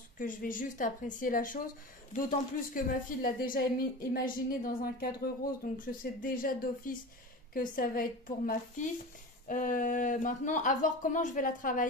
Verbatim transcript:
que je vais juste apprécier la chose. D'autant plus que ma fille l'a déjà imaginé dans un cadre rose. Donc je sais déjà d'office que ça va être pour ma fille. Euh, maintenant, à voir comment je vais la travailler.